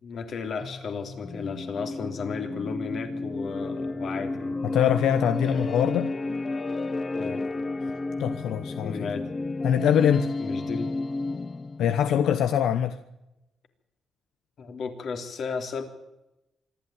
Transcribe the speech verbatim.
ما تقلقش خلاص، ما تقلقش، انا اصلا زمايلي كلهم هناك و... وعادي يعني. هتعرف يعني تعدينا من الحوار ده؟ اه. طب خلاص على خير. عادي. هنتقابل امتى؟ مش دي. هي الحفلة بكرة الساعة سبعة عامة. بكره الساعه سبعة.